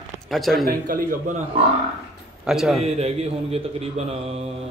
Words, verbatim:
अच्छा जी, टैंक वाली गब्बन आ। अच्छा, रह गए होंगे तकरीबन